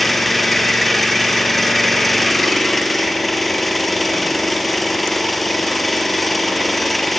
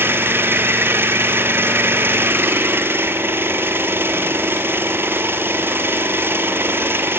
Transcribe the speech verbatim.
(no speech)